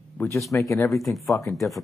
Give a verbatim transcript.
We're just making everything fucking difficult.